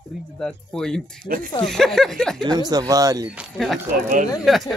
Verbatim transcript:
reach that point. Dreams are valid. Dreams are valid.